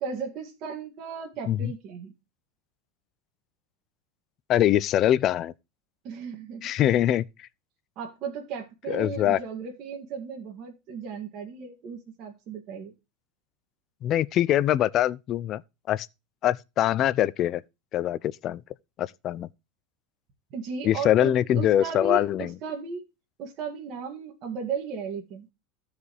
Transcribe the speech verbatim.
Kazakhstan का capital क्या है? अरे ये सरल कहाँ है। आपको तो कैपिटल, कजाक ज्योग्राफी इन सब में बहुत जानकारी है, तो उस हिसाब से बताइए। नहीं ठीक है, मैं बता दूंगा। अस, अस्ताना करके है कजाकिस्तान का। अस्ताना। जी, ये और सरल लेकिन जो उसका भी सवाल नहीं। उसका भी उसका भी नाम बदल गया है लेकिन।